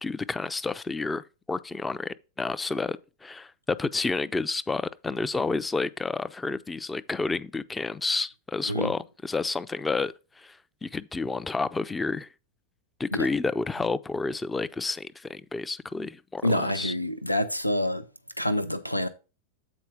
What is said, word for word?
do the kind of stuff that you're working on right now. So that that puts you in a good spot. And there's always like uh, I've heard of these like coding boot camps as well. Is that something that you could do on top of your degree that would help, or is it like the same thing basically, more or No, I less? hear you. That's uh kind of the plan